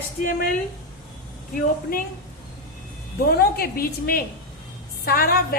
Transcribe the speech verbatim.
H T M L की opening, दोनों के बीच में सारा